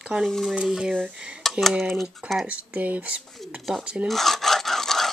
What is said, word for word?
Can't even really hear hear any cracks. They've spots in them.